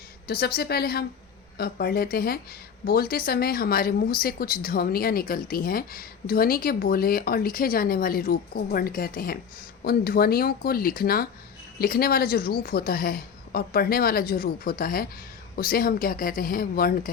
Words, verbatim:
तो सबसे पहले हम पढ़ लेते हैं। बोलते समय हमारे मुंह से कुछ ध्वनियाँ निकलती हैं। ध्वनि के बोले और लिखे जाने वाले रूप को वर्ण कहते हैं। उन ध्वनियों को लिखना लिखने वाला जो रूप होता है और पढ़ने वाला जो रूप होता है उसे हम क्या कहते हैं? वर्ण कहते हैं।